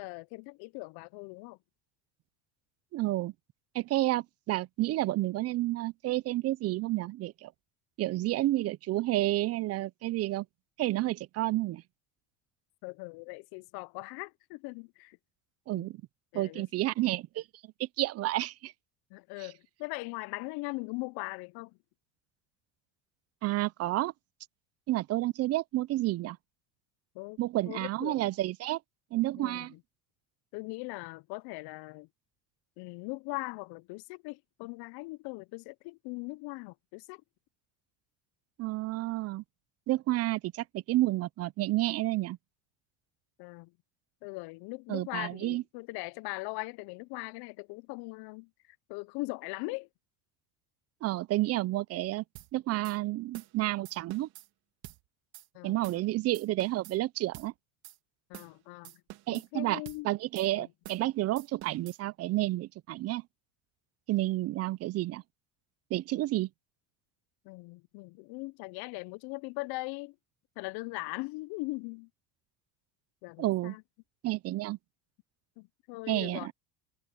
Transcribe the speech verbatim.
Ờ, thêm thắt ý tưởng vào thôi, đúng không? Ừ. Ê, thế à, bà nghĩ là bọn mình có nên à, thuê thêm cái gì không nhỉ? Để kiểu biểu diễn như kiểu chú hề hay là cái gì không? Thế nó hơi trẻ con không nhỉ? Vậy xì xò có hát. Ừ. Thôi Ừ, kinh phí hạn hẹp, cứ tiết kiệm vậy. ừ. Thế vậy ngoài bánh ra nha, mình có mua quà gì không? À có, nhưng mà tôi đang chưa biết mua cái gì nhỉ? Thôi, Mua quần thôi cứ áo hay thử. là giày dép hay nước Ừ. hoa? Tôi nghĩ là có thể là ừ, nước hoa hoặc là túi xách đi. Con gái như tôi thì tôi sẽ thích nước hoa hoặc túi xách. À, nước hoa thì chắc phải cái mùi ngọt ngọt nhẹ nhẹ thôi nhỉ? À, thôi rồi nước nước Ừ hoa bà thì nghĩ. thôi tôi để cho bà lo nhé, tại vì nước hoa cái này tôi cũng không ờ, tôi không giỏi lắm ấy. Ờ, tôi nghĩ là mua cái ờ, nước hoa na màu trắng á. Ờ, Cái màu đấy dịu dịu tôi thấy hợp với lớp trưởng ấy. ờ, ờ. Ê, thế bà Thế bà nghĩ cái cái backdrop chụp ảnh thì sao, cái nền để chụp ảnh ấy thì mình làm kiểu gì nhỉ, để chữ gì? ừ, mình cũng chả ghét để một chữ happy birthday, thật là đơn giản. Giờ làm Ừ, sao? nghe thế nhá. Thôi được Nghe rồi.